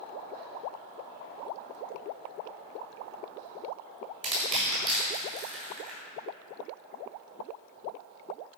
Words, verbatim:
(no speech)